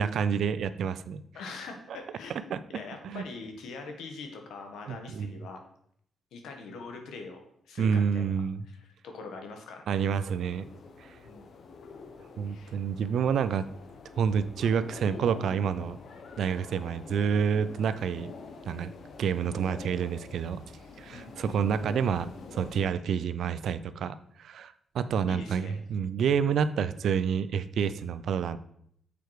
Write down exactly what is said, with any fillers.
な感じでやってますね。いや、やっぱり ティーアールピージー とかマーダーミステリーは、いかにロールプレイをすうるかみたいなん。ところがありますからありね。ますね。本当に自分もなんか本当に中学生の頃から今の大学生までずーっと仲いいなんかゲームの友達がいるんですけど、そこの中でまあその ティーアールピージー 回したりとか、あとはないんか、ですね。うん、ゲームだったら普通に エフピーエス のバロラン